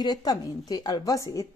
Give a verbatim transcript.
direttamente al vasetto